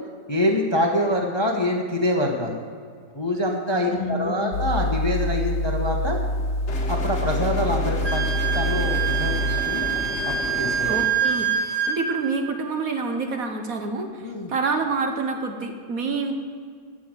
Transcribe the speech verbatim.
ఏమి తాగేవారు కాదు, ఏమి తినేవారు కాదు. పూజ అంతా అయిన తర్వాత, ఆ నివేదన అయిన తర్వాత అప్పుడు ఆ ప్రసాదాలు అందరికి పంచి తను అప్పుడు తీసుకున్నాను. ఓకే. అంటే ఇప్పుడు మీ కుటుంబంలో ఇలా ఉంది కదా ఆచారము. తరాలు మారుతున్న కొద్దీ మీ